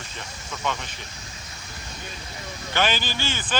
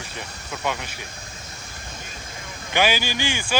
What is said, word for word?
Por falar com os quê? K N N, isso é?